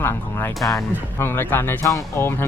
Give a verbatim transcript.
หลังของรายการของรายการในช่องโอม